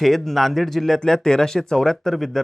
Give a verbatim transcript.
थेट नांदेड जिल्ह्यातल्या तेराशे चौऱ्याहत्तर विद्यार्थी